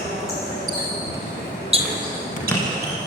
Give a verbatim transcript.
(no speech)